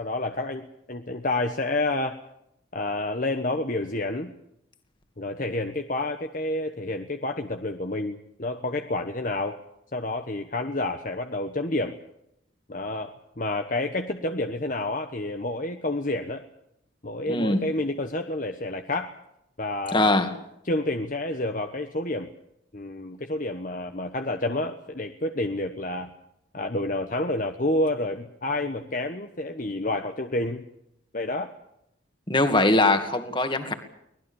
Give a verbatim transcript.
Sau đó là các anh anh anh trai sẽ à, lên đó và biểu diễn, rồi thể hiện cái quá cái cái thể hiện cái quá trình tập luyện của mình nó có kết quả như thế nào. Sau đó thì khán giả sẽ bắt đầu chấm điểm. Đó. Mà cái cách thức chấm điểm như thế nào á, thì mỗi công diễn á, mỗi, ừ. mỗi cái mini concert nó lại sẽ lại khác, và à. chương trình sẽ dựa vào cái số điểm cái số điểm mà mà khán giả chấm á để quyết định được là à, đội nào thắng, đội nào thua, rồi ai mà kém sẽ bị loại khỏi chương trình. Vậy đó. Nếu vậy là không có giám khảo.